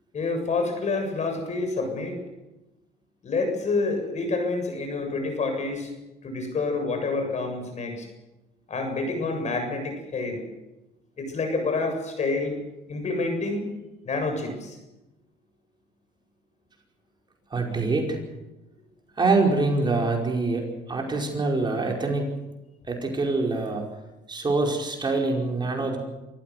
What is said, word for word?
A particular philosophy submit. Let's uh, reconvince in twenty forties to discover whatever comes next. I'm betting on magnetic hair. It's like a perhaps style implementing nanochips. A date? I'll bring uh, the artisanal, uh, ethnic, ethical, uh, sourced styling nano